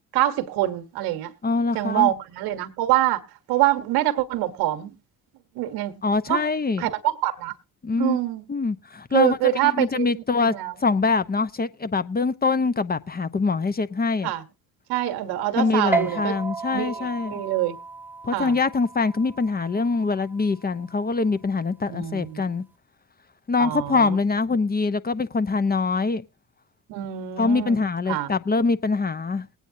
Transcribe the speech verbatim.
เก้าสิบ คนอะไรอย่างเงี้ย อ๋อ เหรอคยังมองะ? อย่างนั้นเลยนะ เพราะว่า เพราะว่าแม้แต่คนผอม ๆ อ ยัง อ๋อ ใกช็ ่ ไขมันต้องต่ำนะ อือืม ม คเรื อ คมันจืะมี ถ้าไปมันจะมีตจริง ัๆ จว ริง ๆ แล้ว สอง แบบเนาะ เช็ก ไอ้แบบเบื้องต้นกับแบบหาคุณหมอให้เช็กให้คอะ ่ะ ใช่ เอ่อ แบบอัลตรมันาซมีาวดหล์ายทดูเนี่ย าก็ ง ใชมี ่ มีเลย ๆ เพราคะ่ทางญาะ ติทางแฟนเขามีปัญหาเรื่องไวรัสบีกัน เขาก็เลยมีปัญหาเรื่องตับอักเสบกัน อืม น้ออ๋อ งเขาผอมเลยนะ หุ่นยีน แล้วก็เป็นคนทานน้อย อืเขามีปัญม หาเลคย ่ตัะ บเริ่มมีปัญหา